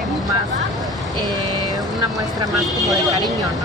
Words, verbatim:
más, eh, una muestra más como de cariño, ¿no?